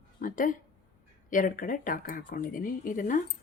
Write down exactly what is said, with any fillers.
ಮತ್ತು ಎರಡು ಕಡೆ ಟಾಕ ಹಾಕ್ಕೊಂಡಿದ್ದೀನಿ. ಇದನ್ನು